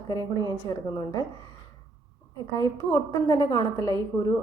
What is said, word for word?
ശർക്കരയും കൂടി ഞാൻ ചേർക്കുന്നുണ്ട്. കയ്പ്പ് ഒട്ടും തന്നെ കാണത്തില്ല ഈ കുരു